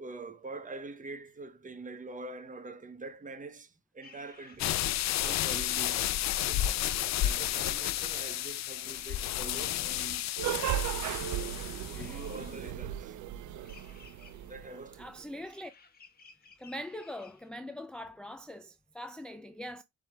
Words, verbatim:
uh, part, I will create a team like law and order team that manage entire country on solving these crimes. As a prime minister, I just have to take forward and give you all the results that I was thinking. Absolutely. Commendable, commendable thought process. Fascinating. Yes.